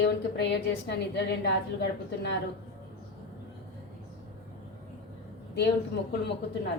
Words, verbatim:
దేవునికి ప్రేయర్ చేసిన నిద్ర లేని రాత్రులు గడుపుతున్నారు. దేవునికి మొక్కులు మొక్కుతున్నారు.